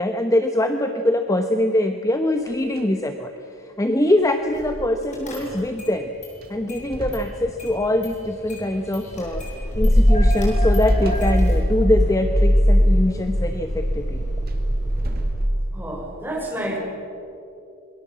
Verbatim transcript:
right? And there is one particular person in the F B I who is leading this effort. And he is actually the person who is with them and giving them access to all these different kinds of uh, institutions so that they can uh, do the, their tricks and illusions very effectively. Oh, that's nice.